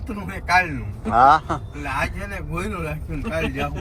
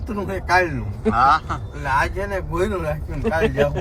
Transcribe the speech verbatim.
કાલનું હા એટલે આજે ને ગોયનું રાખ્યું કાલ જાવ